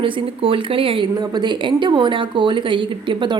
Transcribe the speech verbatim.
ിന്റെ കോൽക്കളിയായിരുന്നു. അപ്പോൾ എൻ്റെ മോൻ ആ കോല് കൈ കിട്ടിയപ്പോൾ